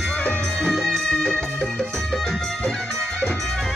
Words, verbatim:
(no speech)